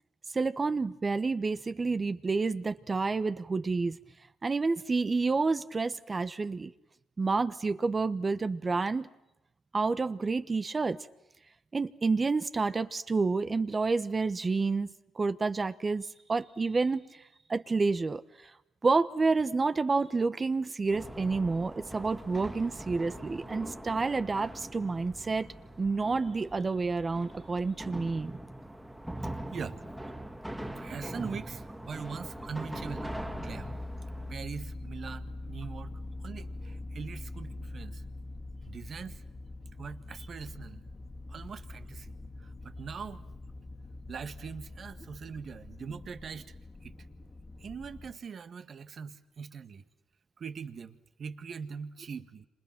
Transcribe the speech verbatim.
Silicon Valley basically replaced the tie with hoodies, and even C E Os dress casually. Mark Zuckerberg built a brand out of grey t shirts. In Indian startups, too, employees wear jeans, kurta jackets, or even athleisure. Workwear is not about looking serious anymore, it's about working seriously, and style adapts to mindset, not the other way around, according to me. Yeah, fashion weeks were once unreachable glam. Paris, Milan, New York, only elites could influence. Designs were aspirational, almost fantasy. But now, live streams and social media democratized it. Anyone can see runway collections instantly, critique them, recreate them cheaply.